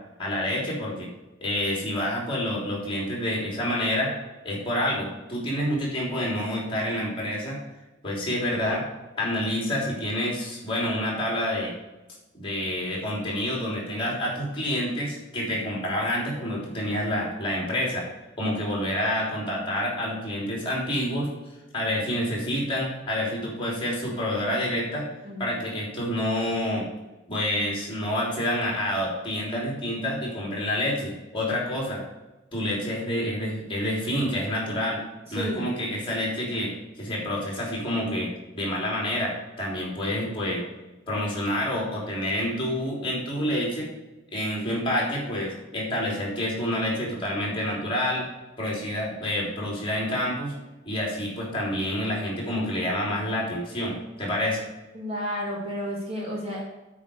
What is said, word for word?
a la leche, porque eh, si bajan pues lo- los clientes de esa manera es por algo. Tú tienes mucho tiempo de no estar en la empresa, pues sí es verdad, analiza si tienes, bueno, una tabla de, de, de contenido donde tengas a tus clientes que te compraban antes cuando tú tenías la, la empresa, como que volver a contactar a los clientes antiguos, a ver si necesitan, a ver si tú puedes ser su proveedora directa para que estos no pues no accedan a, a tiendas distintas y compren la leche. Otra cosa, tu leche es de, es de, es de finca, es natural. No es Sí. como que esa leche que, que se procesa así como que de mala manera. También puedes pues promocionar o, o tener en tu, en tu leche, en tu empaque, pues establecer que es una leche totalmente natural, producida, eh, producida en campos y así pues también la gente como que le llama más la atención. ¿Te parece? Claro, pero es que, o sea,